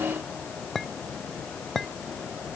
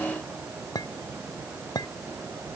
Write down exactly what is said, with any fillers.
(no speech)